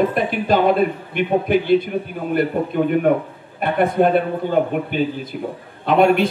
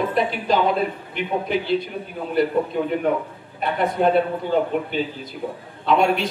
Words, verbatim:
ভোটটা কিন্তু আমাদের বিপক্ষে গিয়েছিল, তৃণমূলের পক্ষে, ওই জন্য একাশি হাজার মতো ওরা ভোট পেয়ে গিয়েছিল। আমার